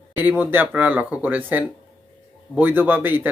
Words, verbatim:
এরই মধ্যে আপনারা লক্ষ্য করেছেন বৈধভাবে